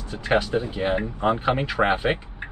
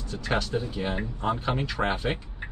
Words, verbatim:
to test it again. Oncoming traffic.